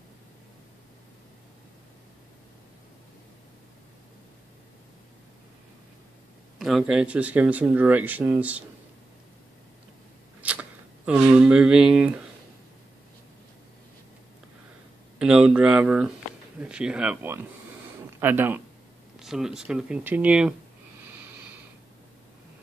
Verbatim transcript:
Okay, just giving some directions on removing an old driver if you have one. I don't. So let's go to continue.